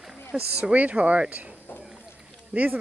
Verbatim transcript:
A sweetheart. These